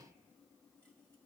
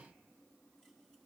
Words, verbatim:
(no speech)